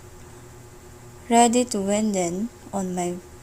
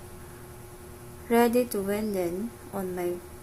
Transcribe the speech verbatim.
ready to wenden on my